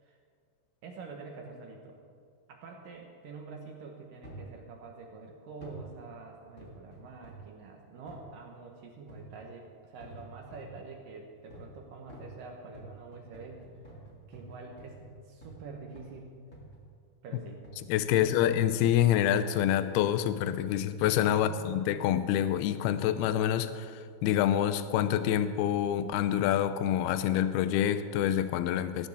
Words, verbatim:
Eso lo tiene que hacer solito. Aparte, tiene un bracito que tiene que ser capaz de coger cosas, manipular máquinas, ¿no? A muchísimo detalle. O sea, lo más a detalle que de pronto podemos hacer sea poner una U S B, que igual es súper difícil, pero sí. Es que eso en sí, en general, suena todo súper difícil, pues suena bastante complejo. ¿Y cuánto, más o menos, digamos, cuánto tiempo han durado como haciendo el proyecto, desde cuándo lo empezaron?